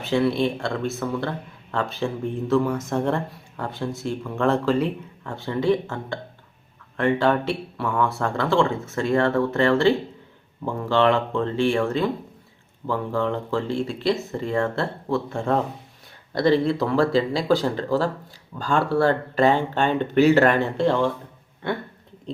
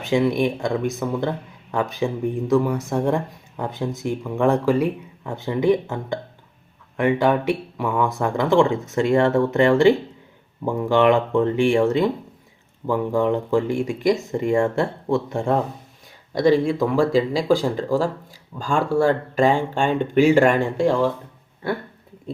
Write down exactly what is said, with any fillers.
Option A ಅರಬ್ಬಿ ಸಮುದ್ರ, option B Hindu ಮಹಾಸಾಗರ, option C ಬಂಗಾಳಕೊಲ್ಲಿ, ಆಪ್ಷನ್ ಡಿ ಅಂಟ ಅಲ್ಟಾರ್ಟಿಕ್ ಮಹಾಸಾಗರ ಅಂತ ಕೊಡ್ರಿ. ಇದಕ್ಕೆ ಸರಿಯಾದ ಉತ್ತರ ಯಾವುದ್ರಿ? ಬಂಗಾಳಕೊಲ್ಲಿ. ಯಾವುದ್ರಿ? ಬಂಗಾಳಕೊಲ್ಲಿ ಇದಕ್ಕೆ ಸರಿಯಾದ ಉತ್ತರ. ಅದೇ ರೀತಿ ತೊಂಬತ್ತೆಂಟನೇ ಕ್ವಶನ್ ರೀ, ಹೌದಾ? ಭಾರತದ ಟ್ರ್ಯಾಂಕ್ ಆ್ಯಂಡ್ ಫೀಲ್ಡ್ ರಾಣಿ ಅಂತ ಯಾವ